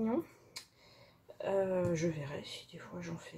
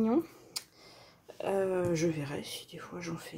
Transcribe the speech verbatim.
Euh, je verrai si des fois j'en fais